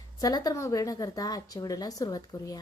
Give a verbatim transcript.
चला तर मग वेळ न करता आजच्या व्हिडिओला सुरुवात करूया.